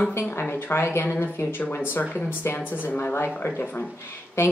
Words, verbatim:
Something I may try again in the future when circumstances in my life are different. Thank